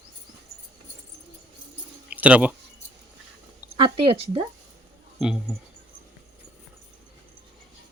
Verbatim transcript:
చిరాపో అత్తయ్య వచ్చిద్దా